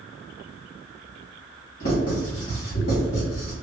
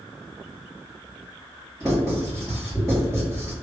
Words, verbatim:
(no speech)